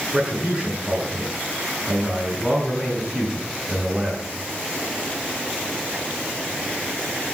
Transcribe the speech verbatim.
retribution politics, and I long remain a fugitive in the land.